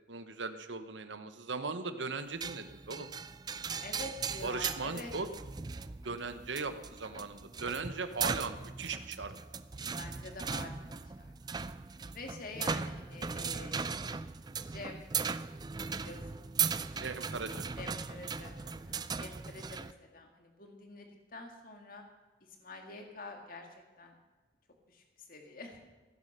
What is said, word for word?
bunun güzel bir şey olduğuna inanması. Zamanında Dönence dinlediniz oğlum. Evet. Barış Manço evet. Dönence yaptı zamanında. Dönence hala müthiş bir şarkı. Bence de var. Ve şey yani e, Cem Cem Karaca. Cem Karaca. Cem Karaca mesela. Hani bunu dinledikten sonra İsmail Y K gerçekten çok düşük bir seviye.